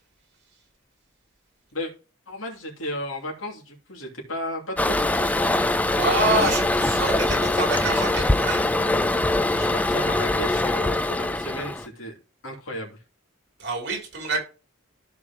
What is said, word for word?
Ben, normal, j'étais euh, en vacances, du coup, j'étais pas, pas trop loin. Ah, je me souviens, t'avais dit qu'on avait fait des Cette semaine, c'était incroyable. Ah oui, tu peux me, ra-